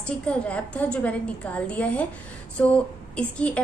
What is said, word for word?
Plastic का rap था जो मैंने निकाल दिया है। सो इसकी